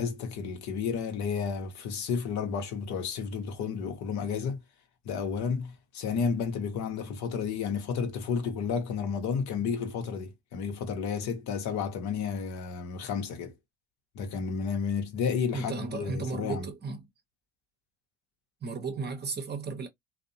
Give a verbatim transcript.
اجازتك الكبيره اللي هي في الصيف، الاربع شهور بتوع الصيف دول بتاخدهم بيبقوا كلهم اجازه. ده اولا. ثانيا بقى انت بيكون عندك في الفتره دي، يعني فتره طفولتي كلها كان رمضان كان بيجي في الفتره دي، كان بيجي في الفتره اللي هي ستة سبعة تمانية خمسة كده. ده كان من من ابتدائي انت انت لحد انت ثانويه عامه. مربوط مربوط معاك الصيف اكتر